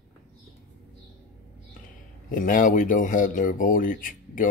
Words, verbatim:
And now we don't have no voltage